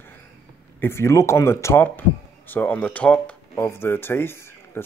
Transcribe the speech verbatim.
If you look on the top, so on the top of the teeth,